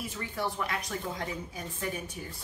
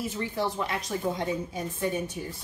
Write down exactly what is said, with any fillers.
these refills will actually go ahead and, and sit into. So